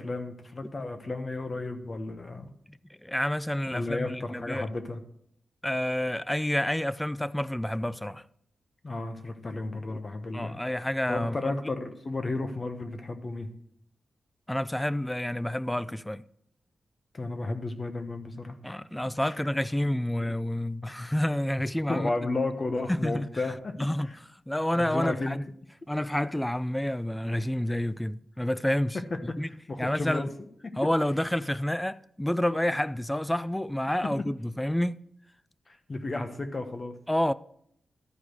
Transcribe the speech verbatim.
افلام اتفرجت على افلام ايه قريب ولا يعني مثلا ولا الافلام ايه اكتر حاجة الاجنبيه. حبيتها؟ آه، اي اي افلام بتاعت مارفل بحبها بصراحه. اه اتفرجت عليهم برضه، انا بحب اه، ال... اي حاجه واكتر مارفل. اكتر سوبر هيرو في مارفل بتحبه مين؟ انا بحب يعني بحب هالك شويه. انا بحب سبايدر مان بصراحة. آه، لا، اصل هالك ده غشيم و... و... غشيم عامه. وعملاق وضخم وبتاع. آه، لا، وانا بس هو وانا في حياتي اكيد وانا في حياتي العاميه بقى غشيم زيه كده، ما بتفهمش فاهمني؟ ما يعني خدش مثلا مناصب. هو لو دخل في خناقه بيضرب اي حد سواء صاحبه معاه او ضده، فاهمني؟ اللي بيجي على السكة وخلاص. اه.